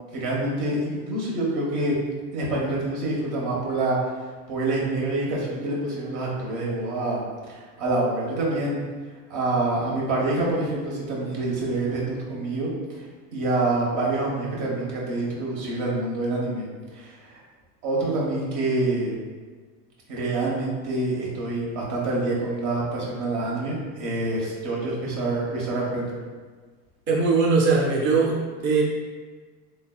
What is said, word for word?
Realmente, incluso yo creo que en Español Latino se disfruta más por la, por el esmero y dedicación que le pusieron los actores de voz a, a la obra. Yo también, a, a mi pareja, por ejemplo, sí también le hice leer textos conmigo y a varios amigos que también traté de introducir al mundo del anime. Otro también que realmente estoy bastante al día con la adaptación al anime es JoJo's Bizarre, Bizarre Adventure. Es muy bueno ese anime. Yo, eh,